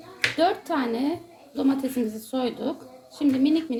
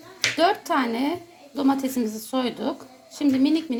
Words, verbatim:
dört tane domatesimizi soyduk. Şimdi minik minik